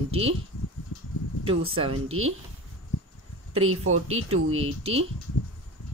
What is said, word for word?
two seventy, three forty, two eighty,